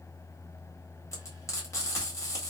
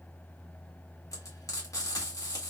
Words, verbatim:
(no speech)